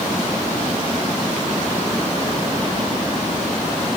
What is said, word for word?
(no speech)